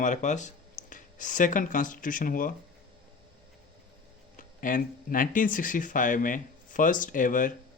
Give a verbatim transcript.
हमारे पास second constitution हुआ and nineteen sixty five में फर्स्ट एवर